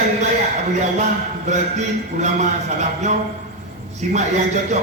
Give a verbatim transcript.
Yang layak bagi Allah berarti ulama salafnya simak yang cocok.